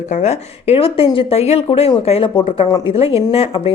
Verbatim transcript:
இருக்காங்க. எழுபத்தஞ்சு தையல் கூட இவங்க கையில் போட்டிருக்காங்களாம். இதெல்லாம் என்ன அப்படின்னு